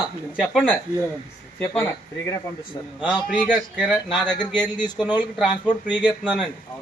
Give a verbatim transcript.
చెప్పండి చెప్పండి ఫ్రీగానే పంపిస్తాను ఫ్రీగా నా దగ్గర గేదెలు తీసుకున్న వాళ్ళకి ట్రాన్స్పోర్ట్ ఫ్రీగా ఇస్తున్నానండి.